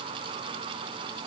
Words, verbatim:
(no speech)